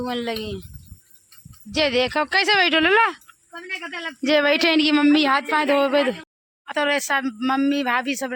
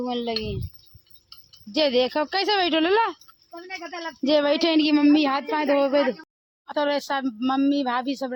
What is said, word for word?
लगी जे देखो कैसे बैठो लला जे बैठे इनकी मम्मी हाथ पाए धोबे तो मम्मी भाभी सब